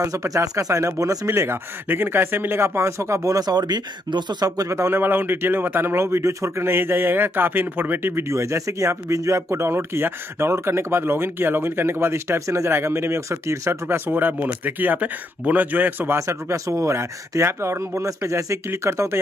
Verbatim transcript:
पाँच सौ पचास का साइन अप बोनस मिलेगा। लेकिन कैसे मिलेगा पाँच सौ का बोनस और भी दोस्तों सब कुछ बताने वाला हूँ, डिटेल में बताने वाला हूँ। वीडियो छोड़कर नहीं जाइएगा, काफी इन्फॉर्मेटिव वीडियो है। जैसे कि यहाँ पे बिंजो ऐप को डाउनलोड किया, डाउनलोड करने के बाद लॉगिन किया, लॉगिन करने के बाद इस टाइप से नजर आएगा। मेरे में एक सौ तिरसठ रुपया शो हो रहा है बोनस। देखिए यहाँ पे बोनस जो है एक सौ बासठ रुपया शो हो रहा है। तो यहाँ पे अर्न बोनस पे जैसे क्लिक करता हूँ तो